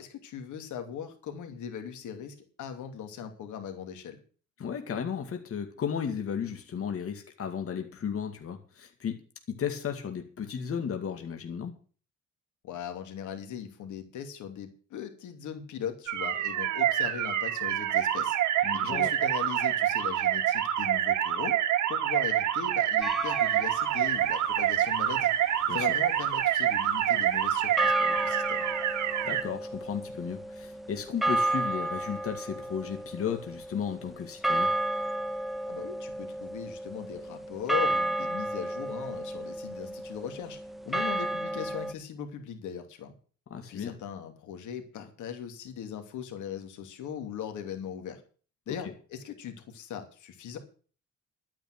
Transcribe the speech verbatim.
Est-ce que tu veux savoir comment ils évaluent ces risques avant de lancer un programme à grande échelle? Ouais, carrément, en fait, heu, comment ils évaluent justement les risques avant d'aller plus loin, tu vois? Puis, ils testent ça sur des petites zones d'abord, j'imagine, non? Ouais, avant de généraliser, ils font des tests sur des petites zones pilotes, tu vois, et vont observer l'impact sur les autres espèces. Mmh, Ils je vont vois. ensuite analyser, tu sais, la génétique des nouveaux coraux pour pouvoir éviter bah, les pertes de diversité ou la propagation de maladies. Bien Ça va sûr. vraiment permettre, tu sais, de limiter les mauvaises surprises pour l'écosystème. D'accord, je comprends un petit peu mieux. Est-ce qu'on peut suivre les résultats de ces projets pilotes, justement, en tant que citoyen? Ah bah oui, tu peux trouver justement des rapports ou des mises à jour hein, sur les sites d'instituts de recherche, ou même dans des publications accessibles au public d'ailleurs, tu vois. Ah, Et c'est puis bien. certains projets partagent aussi des infos sur les réseaux sociaux ou lors d'événements ouverts. D'ailleurs, OK. est-ce que tu trouves ça suffisant?